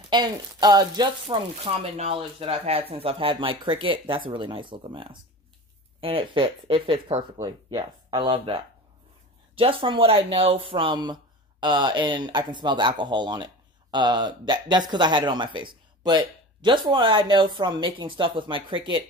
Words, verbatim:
And uh, just from common knowledge that I've had since I've had my Cricut, that's a really nice looking mask. And it fits. It fits perfectly. Yes, I love that. Just from what I know from, uh, and I can smell the alcohol on it. Uh, that, that's because I had it on my face. But just from what I know from making stuff with my Cricut,